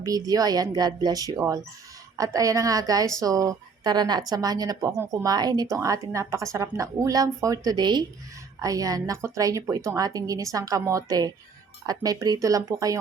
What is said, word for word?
video. Ayan, God bless you all. At ayan na nga guys, so tara na at samahan nyo na po akong kumain itong ating napakasarap na ulam for today. Ayan, naku, try nyo po itong ating ginisang kamote. At may prito lang po kayong